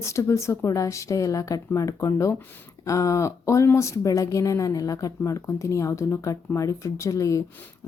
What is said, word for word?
vegetables ಕೂಡ ಅಷ್ಟೇ ಎಲ್ಲ ಕಟ್ ಮಾಡಿಕೊಂಡು ಆಲ್ಮೋಸ್ಟ್ ಬೆಳಗ್ಗೆನೇ ನಾನೆಲ್ಲ ಕಟ್ ಮಾಡ್ಕೊತೀನಿ, ಯಾವುದನ್ನು ಕಟ್ ಮಾಡಿ ಫ್ರಿಡ್ಜಲ್ಲಿ